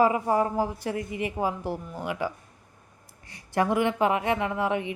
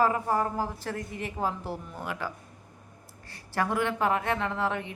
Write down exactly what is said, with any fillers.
അവരുടെ ഭാഗം മുതൽ ചെറിയ ചിരിയൊക്കെ വന്ന് തോന്നുന്നു കേട്ടോ. ചങ്കുറുവിനെ പിറകെ നടന്ന് അവരുടെ